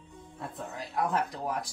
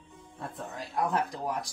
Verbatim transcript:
That's alright. I'll have to watch